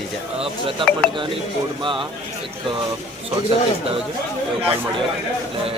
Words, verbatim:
પ્રતાપ મડગાની પોળમાં એક short circuit થયો છે એવો કોલ મળ્યો એટલે